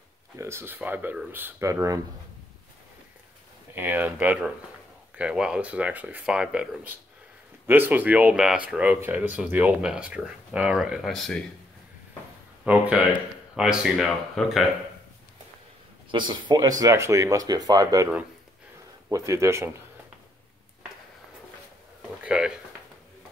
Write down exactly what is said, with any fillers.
Yeah, this is five bedrooms. Bedroom and bedroom. Okay, wow, this is actually five bedrooms. This was the old master. Okay, this was the old master. All right, I see. Okay, I see now. Okay. So this is four, this is actually, must be a five bedroom with the addition. Okay.